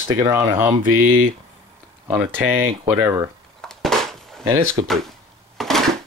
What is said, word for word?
Stick it on a Humvee, on a tank, whatever, and it's complete.